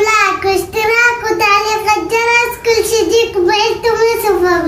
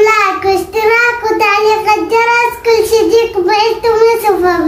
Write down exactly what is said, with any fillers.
لايك واشتراك وتعليق الجرس، كل شي يجيك بإنتم يوسف.